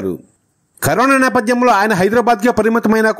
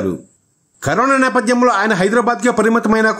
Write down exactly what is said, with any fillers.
corona నేపథ్యంలో ఆయన హైదరాబాద్కే పరిమితమైన